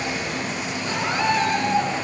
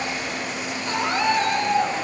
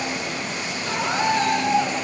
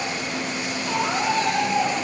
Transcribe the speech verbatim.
(no speech)